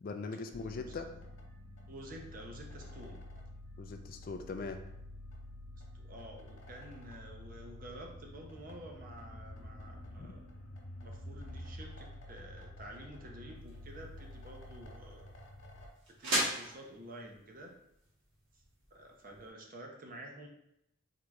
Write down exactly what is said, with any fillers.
برنامج اسمه روجيتا. روزيتا روزيتا ستون. روجيتا ستور، تمام. اه وكان و- وجربت برضه مرة مع مع المفروض إن دي شركة آه، تعليم وتدريب وكده، بتدي برضه آه، بتدي كورسات أونلاين كده. ف- فاشتركت معاهم